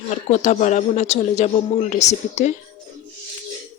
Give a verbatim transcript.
আর কথা বাড়াবো না, চলে যাব মূল রেসিপিতে।